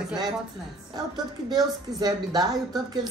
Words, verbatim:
É, continência. É o tanto que Deus quiser me dar e o tanto que Ele